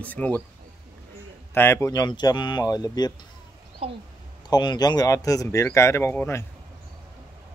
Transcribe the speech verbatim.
ngụt tai bộ nhom châm ở là biết thông thông chẳng phải ăn thơ sầm bế cái đấy bóng này